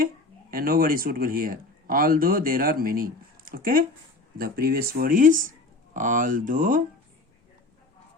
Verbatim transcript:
and nobody is suitable here, although there are many. Okay, the previous word is although